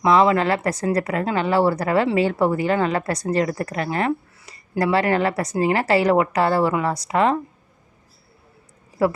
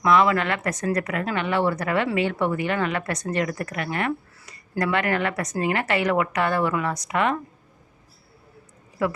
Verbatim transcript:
மாவை நல்லா பிசைஞ்ச பிறகு நல்லா ஒரு தடவை மேல் பகுதியில் நல்லா பிசைஞ்சு எடுத்துக்கிறேங்க. இந்த மாதிரி நல்லா பிசைஞ்சிங்கன்னா கையில் ஒட்டாத வரும் லாஸ்ட்டாக. இப்போ